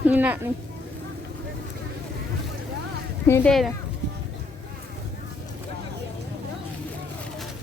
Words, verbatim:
นี่นะนี่นี่เด้นะ